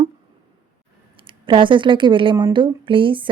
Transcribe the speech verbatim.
ప్రాసెస్లోకి వెళ్ళే ముందు ప్లీజ్